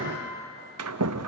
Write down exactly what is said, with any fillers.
(no speech)